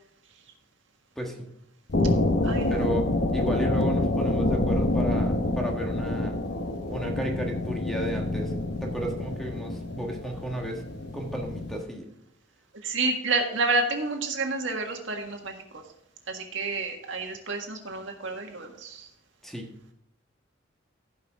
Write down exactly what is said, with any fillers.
Pues sí. Ay, Pero igual y luego nos ponemos de acuerdo para, para ver una, una caricaturilla de antes. ¿Te acuerdas como que vimos Bob Esponja una vez con palomitas y... sí, la, la verdad tengo muchas ganas de ver Los Padrinos Mágicos. Así que ahí después nos ponemos de acuerdo y lo vemos. Sí.